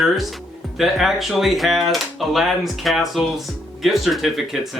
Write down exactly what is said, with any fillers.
that actually has Aladdin's Castle's gift certificates in